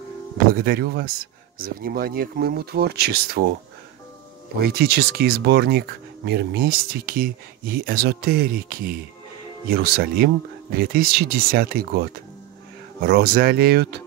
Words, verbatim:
Благодарю вас за внимание к моему творчеству. Поэтический сборник «Мир мистики и эзотерики». Иерусалим, две тысячи десятый год. Розы олеют